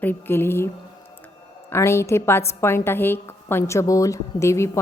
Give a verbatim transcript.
Trip केली ही. आणि इथे पाच पॉईंट आहे, पंचबोल, देवी पॉईंट,